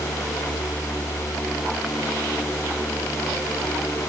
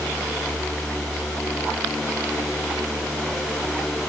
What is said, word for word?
(no speech)